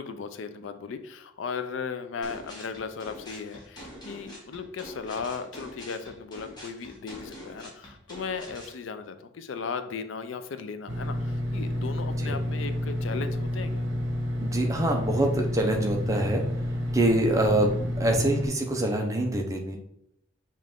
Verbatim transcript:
बिल्कुल, बहुत सही आपने बात बोली और मैं मेरा अगला सवाल आपसे ये है कि मतलब क्या सलाह चलो ठीक है, ऐसे आपने बोला कोई भी दे भी सकता है, है ना? तो मैं आपसे ये जानना चाहता हूँ कि सलाह देना या फिर लेना, है ना? ये दोनों अपने आप जी। में एक चैलेंज होते हैं क्या? जी हाँ, बहुत चैलेंज होता है कि अ, ऐसे ही किसी को सलाह नहीं दे देनी।